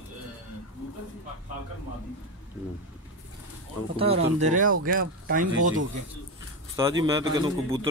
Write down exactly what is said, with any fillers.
पता राम दे रहा हो गया टाइम बहुत हो गया उस्ताद जी। मैं तो कहता हूँ कबूतर